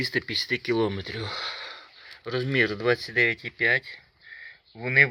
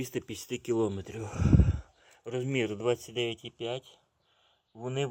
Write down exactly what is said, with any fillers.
двісті п'ятдесят кілометрів. Розмір двадцять дев'ять і п'ять. Вони